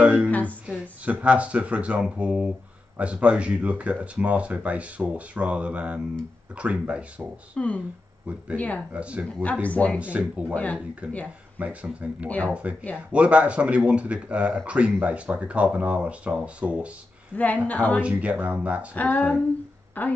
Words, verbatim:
pastas. So pasta, for example, I suppose you'd look at a tomato-based sauce rather than a cream-based sauce. Mm. Would be yeah, a sim would absolutely. be one simple way yeah. that you can yeah. make something more yeah. healthy. Yeah. What about if somebody wanted a, a cream-based, like a carbonara style sauce? Then how I, would you get around that sort of um, thing?